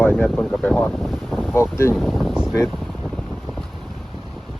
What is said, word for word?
ร้อยเมตรคนก็ไปฮอด Walking Street